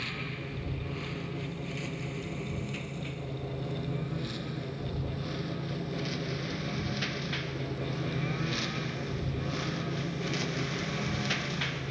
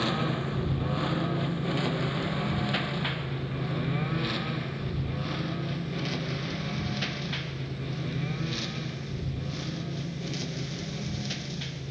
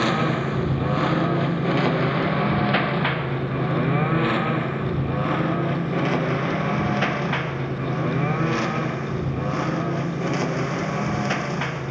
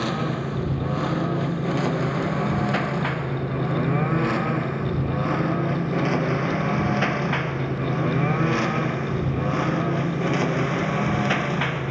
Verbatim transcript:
(no speech)